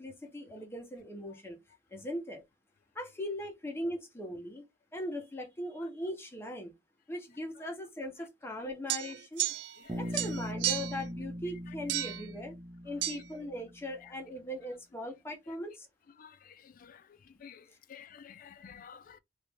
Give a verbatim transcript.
simplicity, elegance, and emotion, isn't it? I feel like reading it slowly and reflecting on each line, which gives us a sense of calm admiration. It's a reminder that beauty can be everywhere, in people, nature, and even in small, quiet moments.